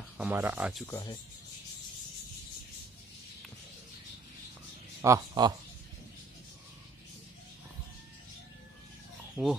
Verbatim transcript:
हमारा आ चुका है। आ आ वो